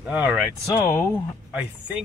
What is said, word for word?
All right, so I think